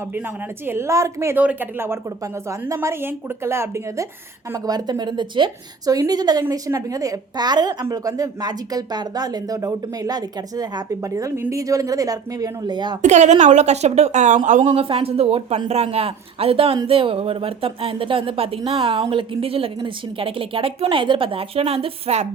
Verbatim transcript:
அப்படின்னு அவங்க நினச்சி எல்லாருக்குமே ஏதோ ஒரு கேட்டகரியில் அவார்டு கொடுப்பாங்க. ஸோ அந்த மாதிரி ஏன் கொடுக்கல அப்படிங்கிறது நமக்கு வருத்தம் இருந்துச்சு. ஸோ இண்டிவிஜுவல் ரெகக்னிஷன் அப்படிங்கிறது பேர் நம்மளுக்கு வந்து மேஜிக்கல் பேர் தான், அதில் எந்த டவுட்டுமே இல்லை, அது கிடைச்சது ஹாப்பி. பட் இருந்தாலும் இண்டிவிஜுவலுங்கிறது எல்லாருக்குமே வேணும் இல்லையா, அதுக்காக தான் அவ்வளோ கஷ்டப்பட்டு அவங்க அவங்கவுங்க ஃபேன்ஸ் வந்து ஓட் பண்ணுறாங்க. அதுதான் வந்து ஒரு வருத்தம். இந்த வந்து பார்த்தீங்கன்னா அவங்களுக்கு இண்டிவிஜுவல் ரெகக்னிஷன் கிடைக்கல, கிடைக்கும் நான் எதிர்பார்த்தேன். ஆக்சுவலாக நான் வந்து